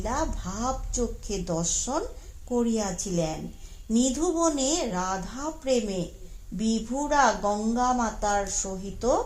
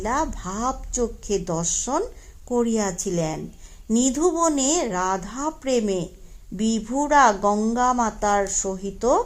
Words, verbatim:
ভাব চক্ষে দর্শন করিয়াছিলেন। নিধুবনে রাধা প্রেমে বিভুরা গঙ্গা মাতার সহিত